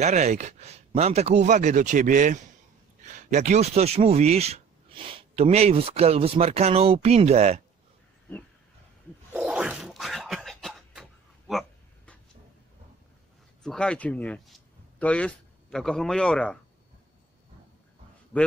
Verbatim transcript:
Jarek, mam taką uwagę do ciebie. Jak już coś mówisz, to miej wysmarkaną pindę. Słuchajcie mnie, to jest dla kocha majora.